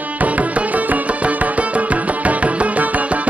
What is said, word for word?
(no speech)